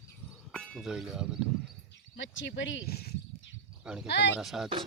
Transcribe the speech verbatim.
જોઈ લો આ બધું મચ્છી ભરી કારણ કે તમારા સાથ